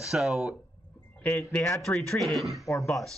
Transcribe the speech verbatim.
So it, they had to retreat it or bust.